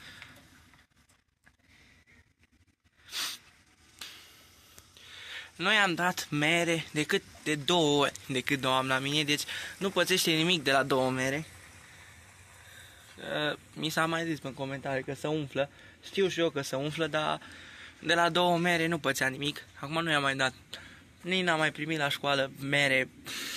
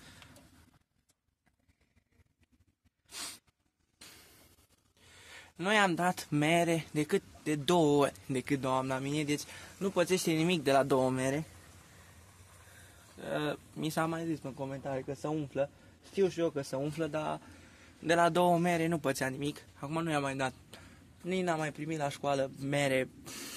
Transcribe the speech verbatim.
Noi am dat mere decât de două ori decât doamna mie, deci nu pățește nimic de la două mere. Uh, mi s-a mai zis în comentarii că se umflă, știu și eu că se umflă, dar de la două mere nu pățea nimic. Acum nu i-am mai dat, nici n-am mai primit la școală mere